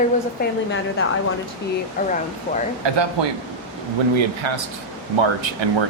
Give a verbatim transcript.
It was a family matter that I wanted to be around for. At that point, when we had passed March and weren't